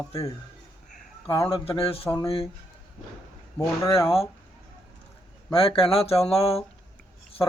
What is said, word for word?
ਤੇ ਕਾਮੜ ਦਿਨੇਸ਼ ਸੋਨੀ ਬੋਲ ਰਿਹਾ ਹਾਂ। ਮੈਂ ਕਹਿਣਾ ਚਾਹੁੰਦਾ